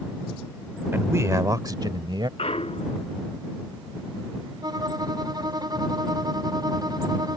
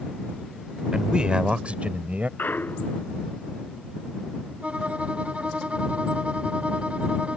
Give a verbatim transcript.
And we have oxygen in the air.